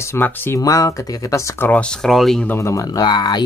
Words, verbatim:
maksimal ketika kita scroll scrolling teman-teman. Nah,